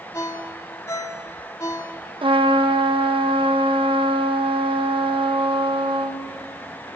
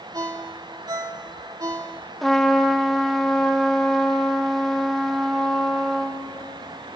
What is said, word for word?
(no speech)